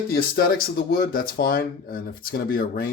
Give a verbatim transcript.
The aesthetics of the wood, that's fine. And if it's going to be a rain